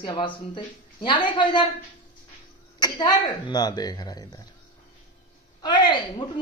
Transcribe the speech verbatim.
की आवाज सुनते। यहाँ देखो, इधर इधर ना देख रहा, इधर। ओए मुठ